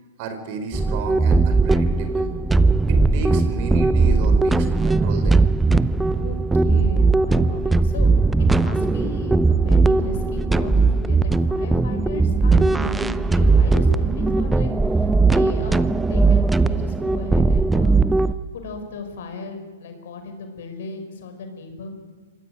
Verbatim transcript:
are very strong and unpredictable. It takes many days or weeks to control them. Okay, so it must be very risky for the firefighters. Are they like swimming, or like they uh, they can really just go ahead and uh, put off the fire like caught in the buildings or the neighbor?